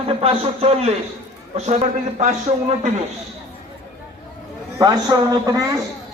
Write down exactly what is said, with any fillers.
পাঁচশো চল্লিশ ও সবার পাঁচশো উনত্রিশ পাঁচশো উনত্রিশ